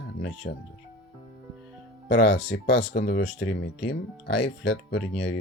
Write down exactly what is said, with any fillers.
niciundur. Pra, sipas când vă trimitim, ai flet per